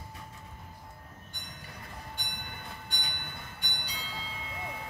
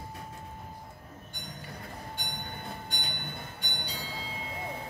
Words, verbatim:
(no speech)